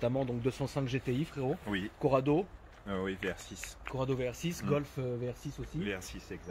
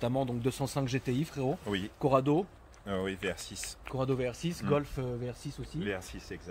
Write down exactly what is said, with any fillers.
notamment donc deux cent cinq G T I, frérot. Oui. Corrado. Euh, oui, V R six. Corrado V R six, mmh. Golf euh, V R six aussi. V R six, exact.